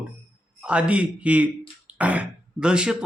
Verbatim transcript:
आधी ही दहशत